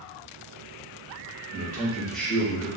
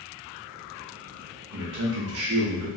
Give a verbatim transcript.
and attempting to shield the